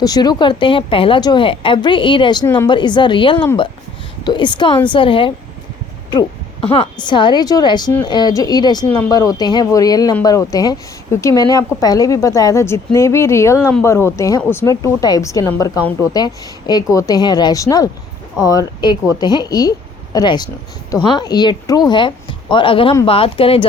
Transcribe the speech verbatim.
तो शुरू करते हैं। पहला जो है every irrational number is a real number, तो इसका आंसर है ट्रू। हाँ, सारे जो रैशनल जो इरेशनल नंबर होते हैं वो रियल नंबर होते हैं, क्योंकि मैंने आपको पहले भी बताया था जितने भी रियल नंबर होते हैं उसमें टू टाइप्स के नंबर काउंट होते हैं, एक होते हैं रैशनल और एक होते हैं इरेशनल। तो हाँ, ये ट्रू है। और अगर हम बात करें